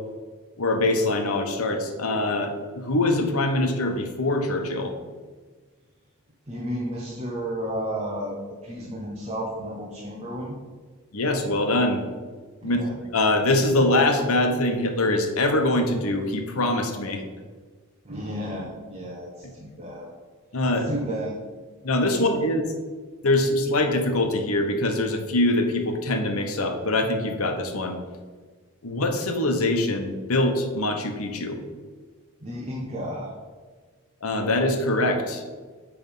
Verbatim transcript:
where baseline knowledge starts. Uh, who was the prime minister before Churchill? You mean Mister Uh, Appeasement himself, Neville Chamberlain? Yes, well done. Uh, this is the last bad thing Hitler is ever going to do. He promised me. Yeah, yeah, it's too bad. Uh, it's too bad. Now this one is, there's some slight difficulty here because there's a few that people tend to mix up, but I think you've got this one. What civilization built Machu Picchu? The Inca. Uh, that is correct.